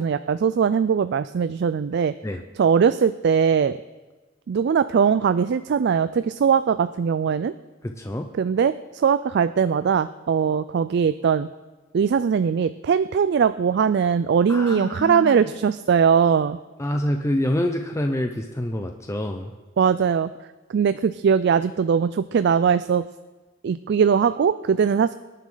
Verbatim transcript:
약간 소소한 행복을 말씀해 주셨는데 네. 저 어렸을 때 누구나 병원 가기 싫잖아요. 특히 소아과 같은 경우에는. 그쵸? 근데 소아과 갈 때마다 어 거기에 있던 의사 선생님이 텐텐이라고 하는 어린이용 카라멜을 아, 주셨어요. 맞아요. 그 영양제 카라멜 비슷한 거 맞죠? 맞아요. 근데 그 기억이 아직도 너무 좋게 남아 있어 있기도 하고 그때는 사실